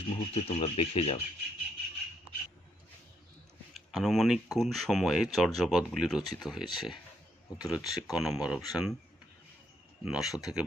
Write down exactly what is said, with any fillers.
মুহূর্তে তোমরা দেখে যাও। আনুমানিক কোন সময়ে চর্যাপদগুলি রচিত হয়েছে? উত্তর হচ্ছে ক নম্বর অপশান নশো থেকে